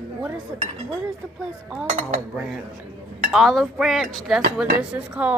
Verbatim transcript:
What is it? What is the place? Olive, Olive Branch. Olive Branch. That's what this is called.